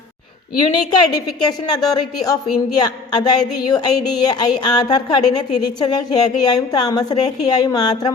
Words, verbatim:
unique identification authority of India അതായത് U I D A I Aadhaar കാർഡിനെ തിരിച്ചറിയൽ രേഖയായും താമസരേഖയായും മാത്രം